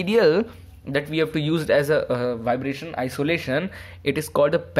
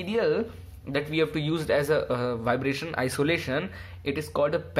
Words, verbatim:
material that we have to use as a uh, vibration isolation, it is called a